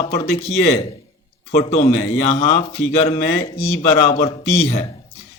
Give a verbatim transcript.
पर देखिए फोटो में, यहाँ फिगर में ई बराबर पी है,